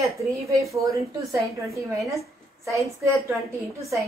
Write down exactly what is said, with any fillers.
three by four into sin twenty minus sin square twenty into sin